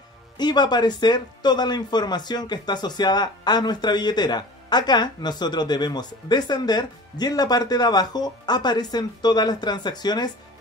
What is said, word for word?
y va a aparecer toda la información que está asociada a nuestra billetera. Acá nosotros debemos descender y en la parte de abajo aparecen todas las transacciones